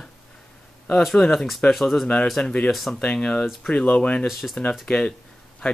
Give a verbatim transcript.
Uh, it's really nothing special. It doesn't matter. It's NVIDIA something. Uh, it's pretty low end. It's just enough to get high